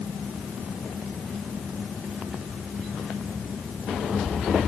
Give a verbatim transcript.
(no speech)